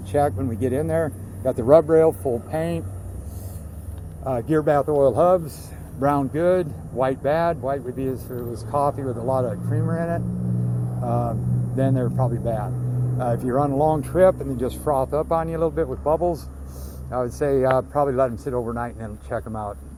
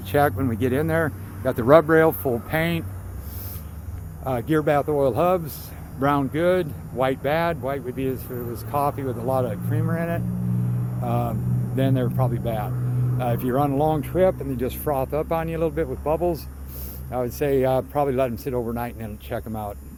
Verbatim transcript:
check when we get in there. Got the rub rail, full paint, uh, gear bath oil hubs, brown good, white bad. White would be if it was coffee with a lot of creamer in it. Um, then they're probably bad. Uh, if you're on a long trip and they just froth up on you a little bit with bubbles, I would say uh, probably let them sit overnight and then check them out.